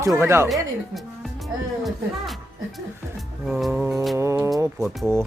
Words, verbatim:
ชูเขาเจ้าโอ้ปวดโผ